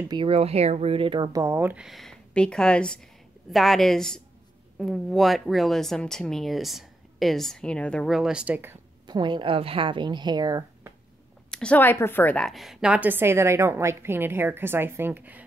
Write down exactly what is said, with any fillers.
be real hair rooted or bald, because that is what realism to me is, is, you know, the realistic point of having hair. So I prefer that. Not to say that I don't like painted hair, because I think